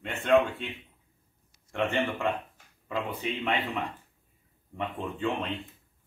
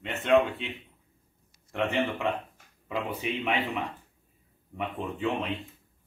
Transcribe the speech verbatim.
Mestre Algo aqui, trazendo para para você aí mais uma, uma cordioma aí.